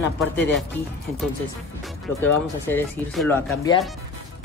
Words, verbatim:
la parte de aquí. Entonces lo que vamos a hacer es írselo a cambiar